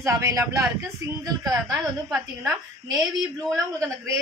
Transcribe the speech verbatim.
அவைலபிளா இருக்கு. Single colour தான். இது வந்து பாத்தீங்கன்னா நேவி ப்ளூல உங்களுக்கு அந்த கிரே